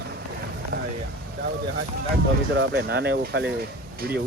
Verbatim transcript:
ચાલો મિત્રો આપણે નાને એવું ખાલી વિડીયો